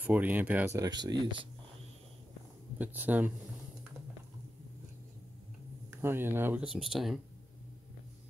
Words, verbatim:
forty amp hours that actually is. But um oh yeah, no, we've got some steam.